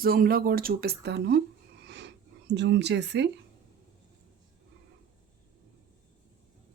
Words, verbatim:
జూమ్లో కూడా చూపిస్తాను. జూమ్ చేసి